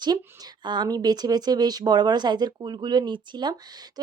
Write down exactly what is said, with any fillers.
আমি বেছে বেছে বেশ বড় বড় সাইজের কুলগুলো নিচ্ছিলাম। তো